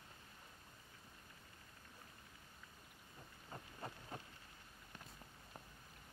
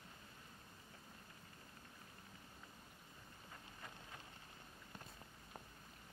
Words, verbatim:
(no speech)